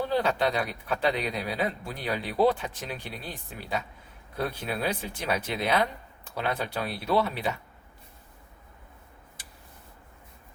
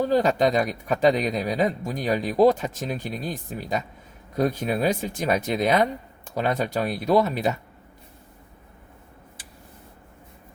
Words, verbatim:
손을 갖다, 갖다 대게 되면은 문이 열리고 닫히는 기능이 있습니다. 그 기능을 쓸지 말지에 대한 권한 설정이기도 합니다.